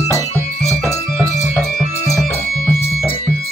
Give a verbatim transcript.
(no speech)